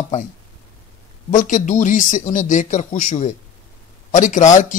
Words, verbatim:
पाई, बल्कि दूर ही से उन्हें देखकर खुश हुए और इकरार किया